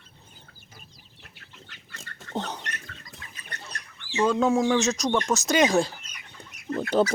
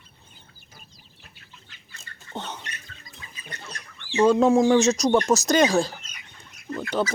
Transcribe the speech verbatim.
О, бо одному ми вже чуба постригли, бо то